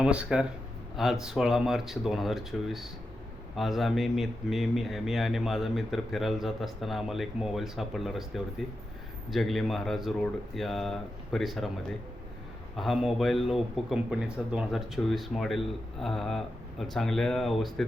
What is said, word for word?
नमस्कार. आज सोळा मार्च दोन हजार चोवीस. आज आम्ही मी मी मी मी आणि माझा मित्र फिरायला जात असताना आम्हाला एक मोबाईल सापडला रस्त्यावरती, जंगली महाराज रोड या परिसरामध्ये. हा मोबाईल ओप्पो कंपनीचा दोन हजार चोवीस मॉडेल हा चांगल्या अवस्थेत